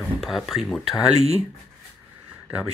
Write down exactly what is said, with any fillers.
Noch ein paar Primotali. Da habe ich